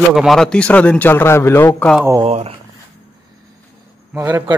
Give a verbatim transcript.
लोग हमारा तीसरा दिन चल रहा है व्लॉग का और मगरिब का